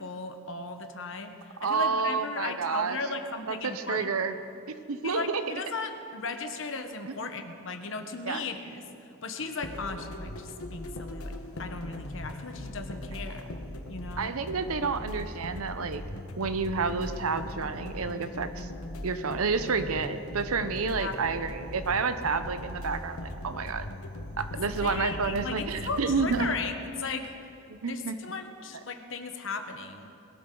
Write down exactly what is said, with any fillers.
full all the time. I feel like Oh whenever my I tell her gosh. like something That's a important, trigger. like it doesn't register it as important. Like, you know, to Yeah. me it is. But she's like, oh, she's like just being silly. Like, I don't really care. I feel like she doesn't care, you know? I think that they don't understand that like when you have those tabs running, it like affects your phone. And they just forget. But for me, like I agree. If I have a tab like in the background, I'm like, oh my god, uh, this is what my phone is like. Like, it's so triggering. It's like there's too much like things happening